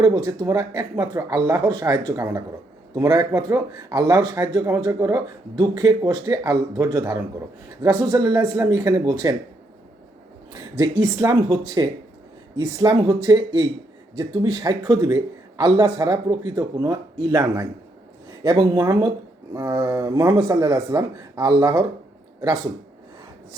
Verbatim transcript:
বলছে তোমরা একমাত্র আল্লাহর সাহায্য কামনা করো, তোমরা একমাত্র আল্লাহর সাহায্য কামনা করো, দুঃখে কষ্টে আল ধৈর্য ধারণ করো। রাসূল সাল্লাল্লাহু আলাইহি ওয়াসাল্লাম এখানে বলছেন যে ইসলাম হচ্ছে ইসলাম হচ্ছে এই যে তুমি সাক্ষ্য দিবে আল্লাহ ছাড়া প্রকৃত কোনো ইলা নাই এবং মুহাম্মদ মুহাম্মদ সাল্লাল্লাহু আলাইহি ওয়াসাল্লাম আল্লাহর রাসূল।